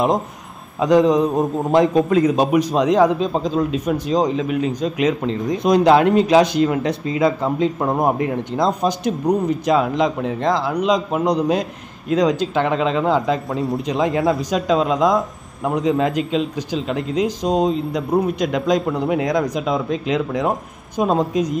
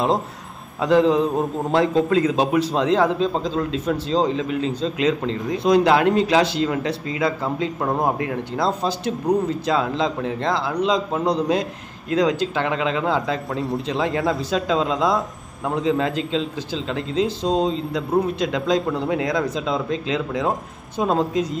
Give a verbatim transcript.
அது ஒரு ஒரு மாதிரி கொப்பளிக்குது பபுள்ஸ் மாதிரி, அது போய் பக்கத்தில் உள்ள டிஃபென்ஸையோ இல்லை பில்டிங்ஸோ கிளியர் பண்ணிடுது. ஸோ இந்த அனிமி கிளாஷ் ஈவெண்ட்டை ஸ்பீடாக கம்ப்ளீட் பண்ணணும் அப்படின்னு நினச்சிங்கன்னா ஃபஸ்ட்டு ப்ரூம் விச்சா அன்லாக் பண்ணிடுங்க. அன்லாக் பண்ணதுமே இதை வச்சு டக டக டகன்னு அட்டாக் பண்ணி முடிச்சிடலாம். ஏன்னா விசட் டவரில் தான் நம்மளுக்கு மேஜிக்கல் கிறிஸ்டல் கிடைக்குது. ஸோ இந்த ப்ரூம் விச்சை டெப்ளை பண்ணதுமே நேராக விசட் டவர் போய் கிளியர் பண்ணிடும். ஸோ நமக்கு